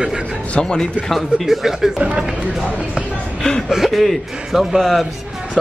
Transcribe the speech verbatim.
Someone needs to count these. Okay, some vibes.